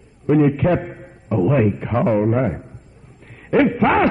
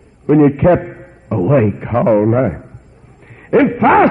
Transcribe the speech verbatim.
when you kept awake all night. In fast